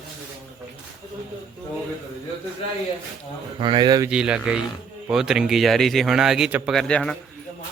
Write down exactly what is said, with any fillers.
ਹੁਣ ਇਹਦਾ ਵੀ ਜੀ ਲੱਗ ਗਿਆ ਜੀ, ਬਹੁਤ ਤਰਿੰਗੀ ਜਾ ਰਹੀ ਸੀ, ਹੁਣ ਆ ਗਈ, ਚੁੱਪ ਕਰ ਜਾ ਹੁਣ।